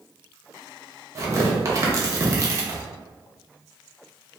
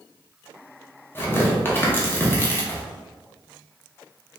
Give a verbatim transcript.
(no speech)